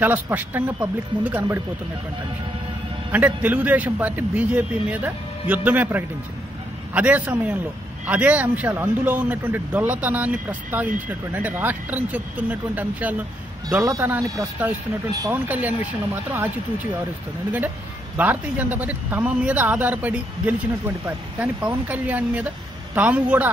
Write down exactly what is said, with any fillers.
చాలా స్పష్టంగా పబ్లిక్ ముందు కనబడిపోతున్నటువంటి అంశం. అంటే తెలుగుదేశం పార్టీ బీజేపీ మీద యుద్ధమే ప్రకటించింది. అదే సమయంలో అదే అంశాలు అందులో ఉన్నటువంటి డొల్లతనాన్ని ప్రస్తావించినటువంటి, అంటే రాష్ట్రం చెప్తున్నటువంటి అంశాలను డొల్లతనాన్ని ప్రస్తావిస్తున్నటువంటి పవన్ కళ్యాణ్ విషయంలో మాత్రం ఆచితూచి వ్యవహరిస్తుంది. ఎందుకంటే భారతీయ జనతా పార్టీ తమ మీద ఆధారపడి గెలిచినటువంటి పార్టీ, కానీ పవన్ కళ్యాణ్ మీద తాము కూడా